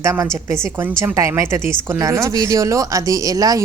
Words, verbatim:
చేద్దామని చెప్పేసి కొంచెం టైం అయితే తీసుకున్నాను. వీడియోలో అది ఎలా